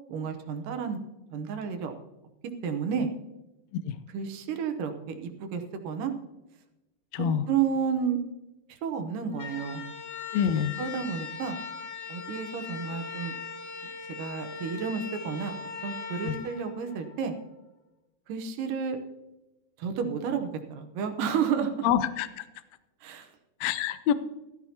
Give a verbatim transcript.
뭔가를 전달하는 전달할 일이 없 없기 때문에 네네. 글씨를 그렇게 이쁘게 쓰거나 뭐 그쵸. 그런 필요가 없는 거예요. 네. 그러다 보니까 어디에서 정말 좀 제가 제 이름을 쓰거나 어떤 글을 네. 쓰려고 했을 때 글씨를 저도 못 알아보겠더라고요. 어.